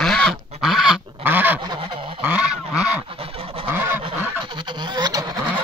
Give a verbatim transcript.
(no speech)